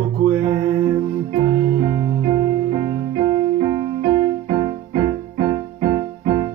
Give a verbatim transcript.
cuenta.